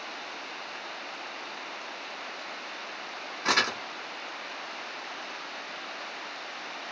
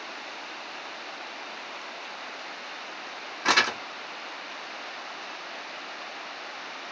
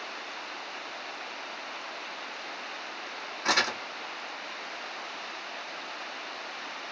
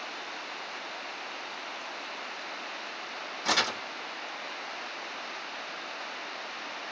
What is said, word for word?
(no speech)